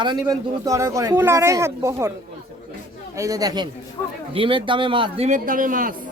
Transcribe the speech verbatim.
যারা নেবেন দ্রুত অর্ডার করেন। ফুল আড়াই হাত বহর। এই যে দেখেন ডিমের দামে মাছ, ডিমের দামে মাছ।